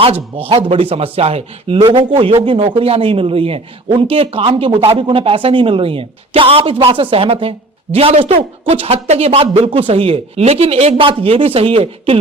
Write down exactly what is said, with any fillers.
आज बहुत बड़ी समस्या है। लोगों को योग्य नौकरियां नहीं मिल रही हैं, उनके काम के मुताबिक उन्हें पैसे नहीं मिल रही हैं। क्या आप इस बात से सहमत हैं? जी हाँ दोस्तों, कुछ हद तक ये बात बिल्कुल सही है, लेकिन एक बात ये भी सही है कि